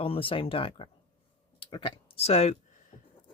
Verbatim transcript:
on the same diagram. Okay, so